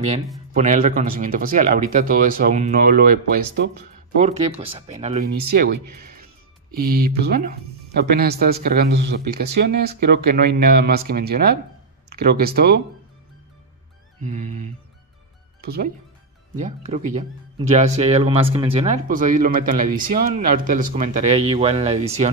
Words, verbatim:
Bien, poner el reconocimiento facial. Ahorita todo eso aún no lo he puesto porque pues apenas lo inicié, güey. Y pues bueno, apenas está descargando sus aplicaciones. Creo que no hay nada más que mencionar. Creo que es todo. Mm, pues vaya, ya, creo que ya. Ya si hay algo más que mencionar, pues ahí lo meto en la edición. Ahorita les comentaré ahí igual en la edición